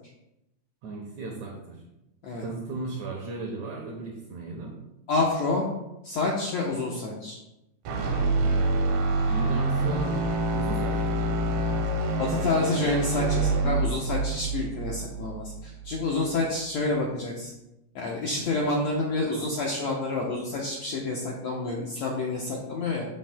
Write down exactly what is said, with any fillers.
Hangisi yasaktır? Evet. Kazıtılmış var, jöleli var, öbür ikisi neydi? Afro, saç ve uzun saç. Batı tarzı jöleli saç yasak. Uzun saç hiçbir ülkede yasaklanmaz. Çünkü uzun saç şöyle bakacaksın. Yani IŞİD elemanlarının bile uzun saçlı olanları var. Uzun saç hiçbir şeyde yasaklanmıyor. İslam dini yasaklamıyor ya.